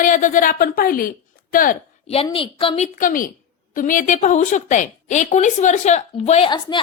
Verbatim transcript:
मर्यादा जर आपण पाहिली तर यांनी कमीत कमी तुम्ही येथे पाहू शकताय एकोणीस वर्ष वय असण्या